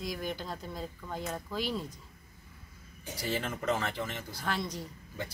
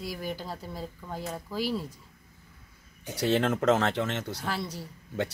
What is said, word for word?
ਇਹ ਬੇਟੀਆਂ ਤੇ ਮੇਰੇ ਕਮਾਈ ਵਾਲਾ ਕੋਈ ਨਹੀਂ ਜੀ। ਅੱਛਾ ਜੀ, ਇਹਨਾਂ ਨੂੰ ਪੜਾਉਣਾ ਚਾਹੁੰਦੇ ਹੋ ਤੁਸੀਂ? ਹਾਂਜੀ।